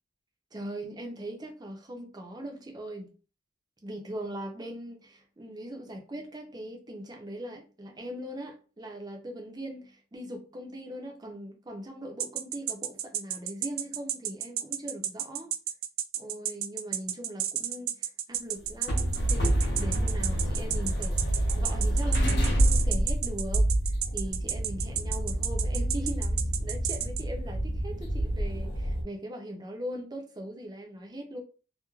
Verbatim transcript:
Trời, em thấy chắc là không có đâu chị ơi. Vì thường là bên ví dụ giải quyết các cái tình trạng đấy là là em luôn á, là là tư vấn viên đi giục công ty luôn á, còn còn trong nội bộ công ty có bộ phận nào đấy riêng hay không thì em cũng chưa được rõ. Ôi nhưng mà nhìn chung là cũng áp lực lắm. Thế để hôm nào chị em mình phải gọi thì chắc là không không kể hết được. Thì chị em mình hẹn nhau một hôm em đi nói nói chuyện với chị, em giải thích hết cho chị về về cái bảo hiểm đó luôn, tốt xấu gì là em nói hết luôn.